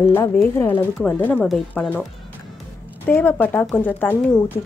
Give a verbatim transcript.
நல்லா வேகிற அளவுக்கு வந்து நம்ம வெயிட் பண்ணணும். தேவைப்பட்டால் கொஞ்சம் தண்ணி ஊற்றி